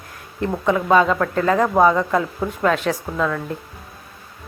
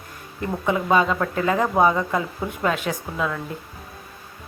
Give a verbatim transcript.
ఈ ముక్కలకు బాగా పట్టేలాగా బాగా కలుపుకొని స్మాష్ చేసుకున్నానండి.